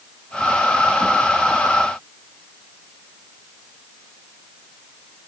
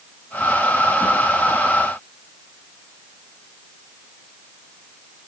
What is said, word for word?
(no speech)